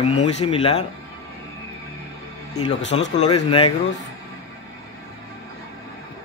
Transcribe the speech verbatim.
Muy similar. Y lo que son los colores negros